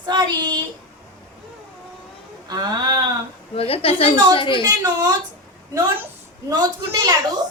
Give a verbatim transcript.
Sorry. हा बघा कसं नोच कुठे नोच नोच नोच कुठे लाडू.